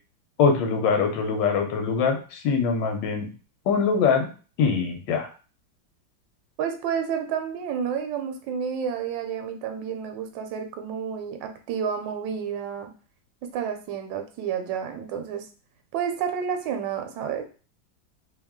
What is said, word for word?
otro lugar, otro lugar, otro lugar, sino más bien un lugar y ya. Pues puede ser también, ¿no? Digamos que en mi vida diaria a mí también me gusta ser como muy activa, movida, estar haciendo aquí y allá, entonces puede estar relacionado, ¿sabes?